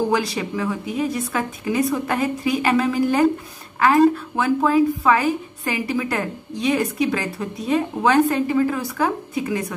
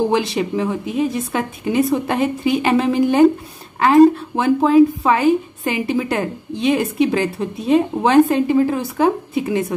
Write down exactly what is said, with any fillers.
Oval shape में होती है, जिसका थिकनेस होता है three M M in length and one point five centimetre ये इसकी ब्रेथ होती है, वन सेंटीमीटर उसका थिकनेस होता है।